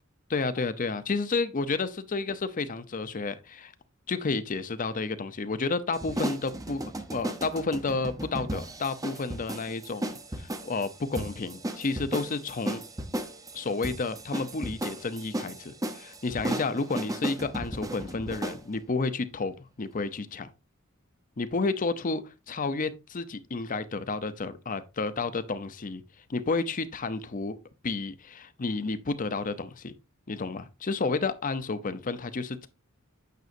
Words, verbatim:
对啊，对啊，对啊，其实这我觉得是这一个是非常哲学就可以解释到的一个东西。我觉得大部分的不呃，大部分的不道德，大部分的那一种呃不公平，其实都是从所谓的他们不理解正义开始。你想一下，如果你是一个安守本分的人，你不会去偷，你不会去抢，你不会做出超越自己应该得到的责呃得到的东西，你不会去贪图比你你不得到的东西，你懂吗？就所谓的安守本分，它就是